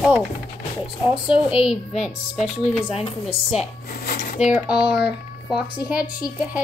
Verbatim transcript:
Oh, there's also a vent specially designed for the set. There are Foxy Head, Chica Head,